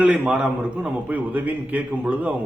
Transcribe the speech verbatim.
நிலை மாறாம இருக்கும். நம்ம போய் உதவின்னு கேட்கும் பொழுது அவங்க